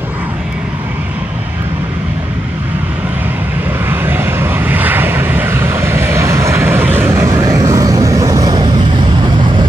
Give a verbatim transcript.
(no speech)